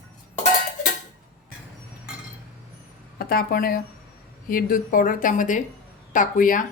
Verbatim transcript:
आता आपण ही दूध पावडर त्यामध्ये टाकूया.